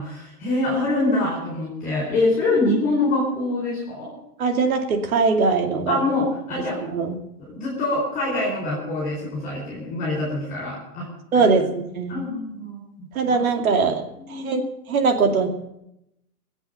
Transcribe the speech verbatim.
へえ、あるんだと思って。え、それは日本の学校ですか？あ、じゃなくて海外のあ、学校もう、あ、です。じゃあ、うん、ずっと海外の学校で過ごされてる、生まれた時から。あ、そうですあ、ね。あ、ただなんか、変、変なこと